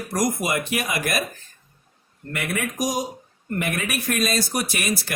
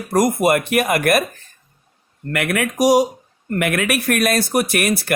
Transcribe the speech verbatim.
proof हुआ कि अगर मैग्नेट को मैग्नेटिक फील्ड लाइंस को चेंज कर